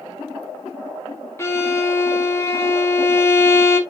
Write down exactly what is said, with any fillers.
(no speech)